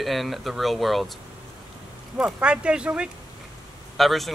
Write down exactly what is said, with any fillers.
in the real world? What, five days a week? Every single